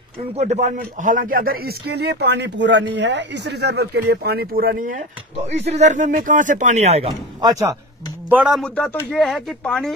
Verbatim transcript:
उनको डिपार्टमेंट, हालांकि अगर इसके लिए पानी पूरा नहीं है, इस रिजर्वर के लिए पानी पूरा नहीं है, तो इस रिजर्वर में कहां से पानी आएगा। अच्छा, बड़ा मुद्दा तो ये है कि पानी